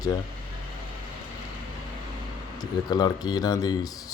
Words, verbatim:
ਤੇ ਇੱਕ ਲੜਕੀ ਇਹਨਾਂ ਦੀ